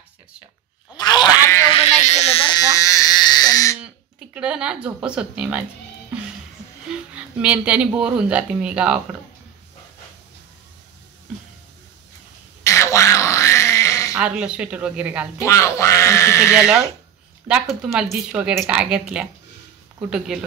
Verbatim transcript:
अक्षरशः एवढं नाही केलं बरं का, पण तिकडं ना झोपच होत नाही माझी. मेन त्याने बोर होऊन जाते मी गावाकडं. आरूला स्वेटर वगैरे घालते. तिथे गेल्यावर दाखवत तुम्हाला डिश वगैरे काय घेतल्या, कुठं गेलो